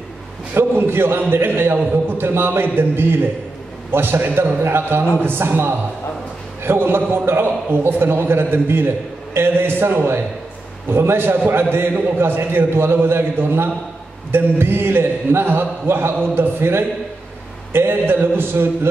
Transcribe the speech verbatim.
حكم كيو عند عنا يا وحكم المامي دنبيله وشرع درب القانون كالسحمة حكم مركو دعو وقفك نقول كرا دنبيله هذا السنوات وحماشة كو عدي نقول كاس عدي رتوالا وذاك دورنا دنبيله مهد وحا ودفيري هذا اللي